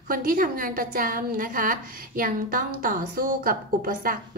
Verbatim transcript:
คนที่ทำงานประจำนะคะยังต้องต่อสู้กับอุปสรรค